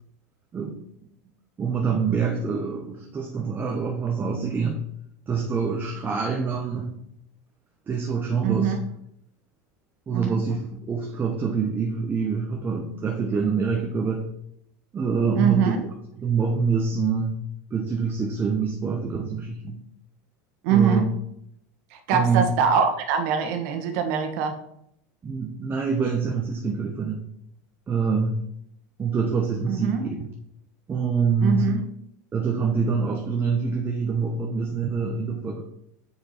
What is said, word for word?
wo man dann merkt, dass dann auch wenn es rausgehen, dass da Strahlen dann, das hat schon was. Mhm. Oder was ich oft gehabt habe, ich, ich, ich habe drei Viertel in Amerika gearbeitet äh, und mhm. habe machen müssen bezüglich sexuellen Missbrauch, die ganzen Geschichten. Mhm. Äh, Gab es das da auch in, Ameri in, in Südamerika? Nein, ich war in San Francisco in Kalifornien. Äh, und dort hat es Musik mhm. gegeben. Und mhm. dort haben die dann Ausbildungen entwickelt, die jeder machen hat müssen in der, in der